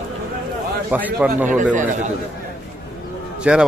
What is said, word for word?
पचपन्न হলে উনি এটা দেবে। চেহারা